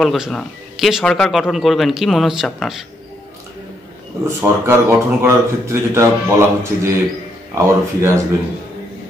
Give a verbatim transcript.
ঘোষণা কে সরকার গঠন করবেন কি মনে হচ্ছে আপনার? সরকার গঠন করার ক্ষেত্রে যেটা বলা হচ্ছে যে আবারও ফিরে আসবেন